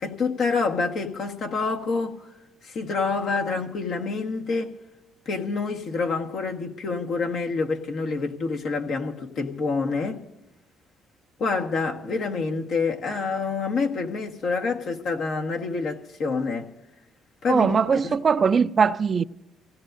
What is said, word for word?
È tutta roba che costa poco, si trova tranquillamente, per noi si trova ancora di più, ancora meglio perché noi le verdure ce le abbiamo tutte buone. Guarda, veramente, eh, a me per me sto ragazzo è stata una rivelazione. Poi Oh, mi... ma questo qua con il pachino.